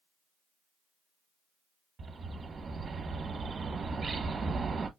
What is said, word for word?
(no speech)